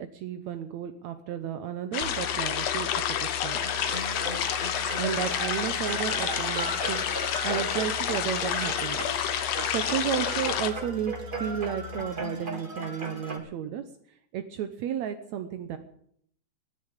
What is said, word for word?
achieve one goal after the another, but never feel satisfied. And that endless hunger often leads to anxiety rather than happiness. Success also also need to feel like a burden you carry on your shoulders. It should feel like something that